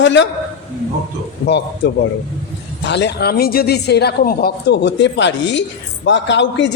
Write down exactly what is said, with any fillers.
হলো ভক্ত ভক্ত বড়। তাহলে আমি যদি সেই রকম ভক্ত হতে পারি বা কাউকে